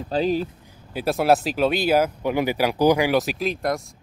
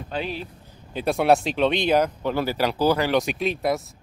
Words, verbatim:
Ahí, estas son las ciclovías por donde transcurren los ciclistas.